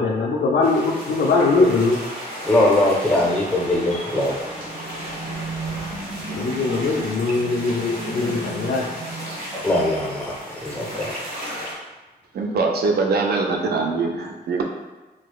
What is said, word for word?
Bukan balik, bukan balik dulu. Lo lo tidak itu dia lo. Ini dulu dulu dulu saya. Lo lo. Kan kalau saya pada anak nanti nanti